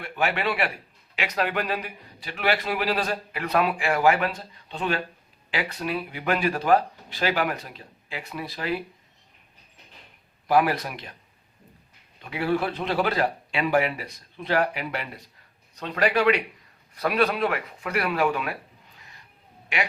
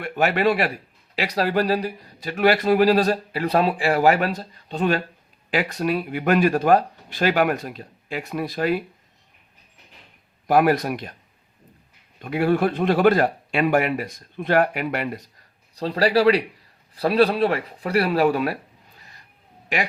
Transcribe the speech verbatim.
Y બન્યો ક્યાંથી? એક્સના વિભંજનથી. જેટલું એક્સનું વિભંજન થશે એટલું સામું વાય બનશે. તો શું છે? એક્સની વિભંજિત અથવા ક્ષય પામેલ સંખ્યા. એક્સની ક્ષય પામેલ સંખ્યા. તો હકીકત શું છે ખબર છે? એન બાય એન ડેશ છે. શું છે આ? N by N dash. સમજ પડાય કે પડી? સમજો સમજો ભાઈ, ફરીથી સમજાવું તમને.